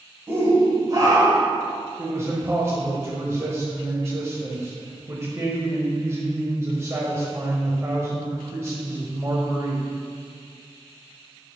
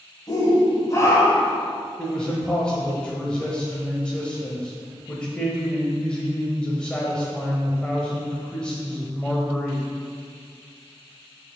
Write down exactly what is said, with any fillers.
It was impossible to resist an existence which gave me an easy means of satisfying the thousand caprices of Marguerite.